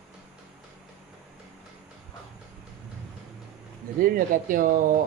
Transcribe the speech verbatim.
Jadi minha kata